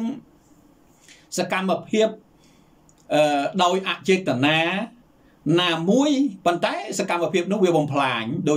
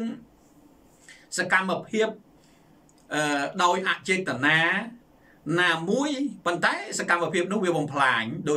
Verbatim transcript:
สกรรมเพียบโดยอาเจตนาหน้ามุ้ยปันไตสกรรมเพียบนกเวียบอมพลายโดย